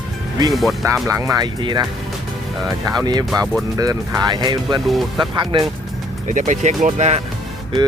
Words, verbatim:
วิ่งบดตามหลังมาอีกทีนะเอ่อเช้านี้บ่าวบนเดินถ่ายให้เพื่อนๆดูสักพักหนึ่งเดี๋ยวจะไปเช็ครถนะคือ